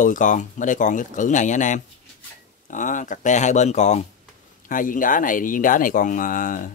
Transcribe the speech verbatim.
Ôi còn, mới đây còn cái cử này nha anh em. Đó, cặt te hai bên còn. Hai viên đá này, viên đá này còn